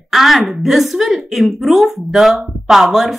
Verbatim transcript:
and this will improve the power